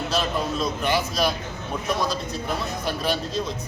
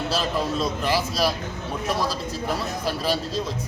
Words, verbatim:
నంద్యాల టౌన్లో క్రాస్గా మొట్టమొదటి చిత్రం సంక్రాంతికి వచ్చింది.